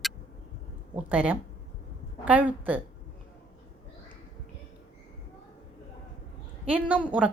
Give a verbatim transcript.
ഉത്തരം കഴുത്ത്. എന്നും ഉറക്കം